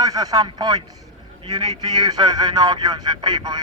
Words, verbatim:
Those are some points you need to use those in arguments with people.